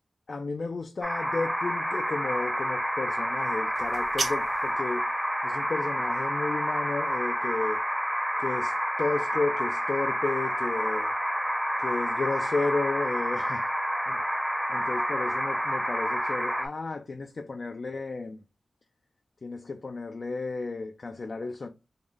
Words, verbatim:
A mí me gusta Deadpool que como, como personaje, el carácter de, porque es un personaje muy humano, eh, que, que es tosco, que es torpe, que, que es grosero. eh, entonces por eso me, me parece chévere. Ah, tienes que ponerle, tienes que ponerle, cancelar el sonido.